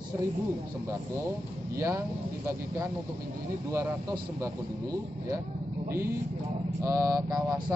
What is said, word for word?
seribu sembako yang dibagikan untuk minggu ini dua ratus sembako dulu ya di uh, kawasan